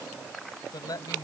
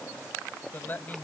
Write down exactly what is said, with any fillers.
Let me